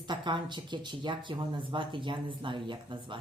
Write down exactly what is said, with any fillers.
стаканчики, чи як його назвати, я не знаю, як назвати.